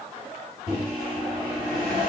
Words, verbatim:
(no speech)